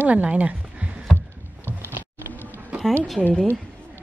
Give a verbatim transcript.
lên lại nè. Hái chì đi.